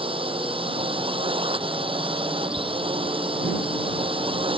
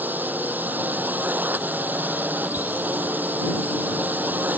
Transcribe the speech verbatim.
(no speech)